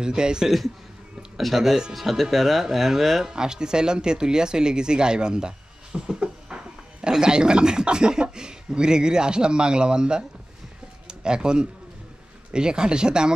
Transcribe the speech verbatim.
সাথে সাথে প্যারা রায়হান ভাই আসতে চাইলাম তেতুলিয়া চলে গেছি গাইবান্ধা গাইবান্ধা ঘুরে ঘুরে আসলাম বাংলা বান্ধা এখন এই যে খাটের সাথে